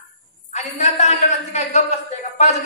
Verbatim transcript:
आणि न ताणलं नसते काय गप असते का पाच